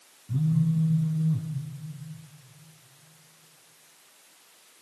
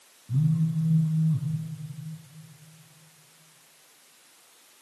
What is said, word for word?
(no speech)